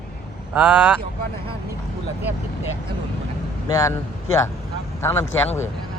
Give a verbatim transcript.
อ่าเกี่ยวก้อนอาหารนี่คุณละแทบคิดแตกถนนหมดนะแมนเที่ยทั้งน้ำแข็งพี่